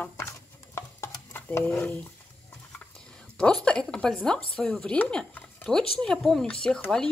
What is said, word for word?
Просто этот бальзам в свое время, точно я помню, все хвалили.